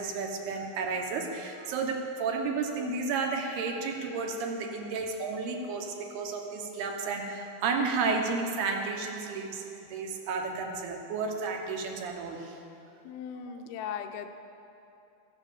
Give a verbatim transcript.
when arises. So the foreign peoples think these are the hatred towards them. The India is only caused because of these slums and unhygienic sanitation sleeps. These are the concern, poor sanitations and all. Mm, yeah, I get